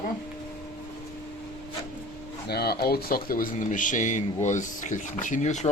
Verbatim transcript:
Now, old stock that was in the machine was continuous